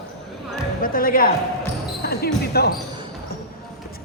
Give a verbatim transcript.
Ba talaga? Ano yung bito?